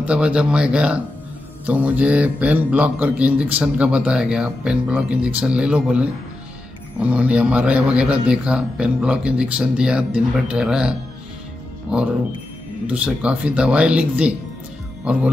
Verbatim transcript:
जब मैं गया तो मुझे पेन ब्लॉक करके इंजेक्शन का बताया गया, पेन ब्लॉक इंजेक्शन ले लो बोले। उन्होंने एम आर आई वगैरह देखा, पेन ब्लॉक इंजेक्शन दिया, दिन भर ठहराया और दूसरे काफ़ी दवाई लिख दी और